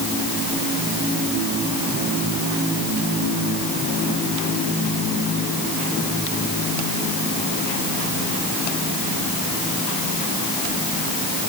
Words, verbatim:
(no speech)